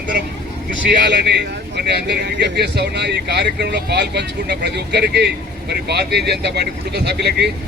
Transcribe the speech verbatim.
అందరం కృషి చేయాలని మరి అందరూ విజ్ఞప్తి చేస్తా ఉన్నా. ఈ కార్యక్రమంలో పాలు పంచుకున్న ప్రతి ఒక్కరికి మరి భారతీయ జనతా పార్టీ కుటుంబ సభ్యులకి